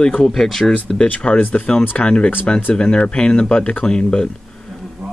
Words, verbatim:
Really cool pictures. The bitch part is the film's kind of expensive and they're a pain in the butt to clean, but